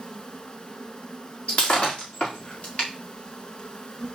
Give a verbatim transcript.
(no speech)